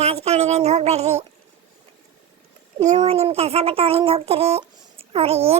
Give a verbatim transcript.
ರಾಜಕಾರಣಿಗಳಿಂದ ಹೋಗಬೇಡ್ರಿ, ನೀವು ನಿಮ್ಮ ಕೆಲಸ ಬಿಟ್ಟು ಅವ್ರ ಹಿಂದೆ ಹೋಗ್ತೀರಿ, ಅವ್ರಿಗೆ ಏನು